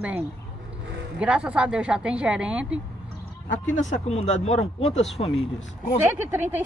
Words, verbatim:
Bem, graças a Deus já tem gerente. Aqui nessa comunidade moram quantas famílias? cento e trinta e